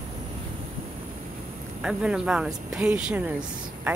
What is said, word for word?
I've been about as patient as I